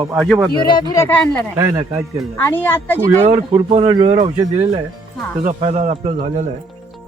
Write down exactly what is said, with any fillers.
अजिबात युरिया फिरिया काय आणलं नाही नाही काहीच केलं नाही. आणि आता वेळेवर खुरपण वेळेवर औषध दिलेलं आहे, त्याचा फायदा आपल्याला झालेला आहे.